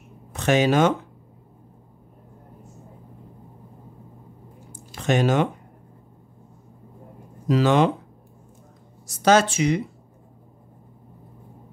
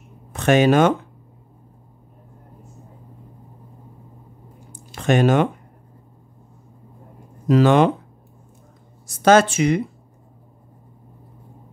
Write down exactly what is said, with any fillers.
prénom, prénom, nom, statut,